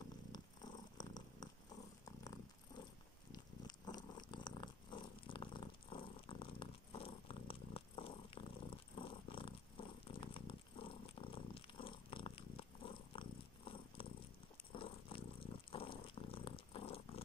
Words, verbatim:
(no speech)